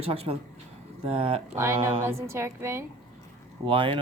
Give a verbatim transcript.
We talked about that. Lion um, of Mesenteric vein. Lion